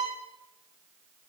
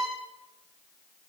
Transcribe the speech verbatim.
(no speech)